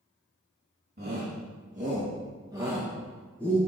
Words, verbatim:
Ah, oh, ah, uh.